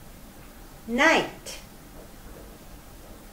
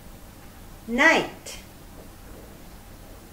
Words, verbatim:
night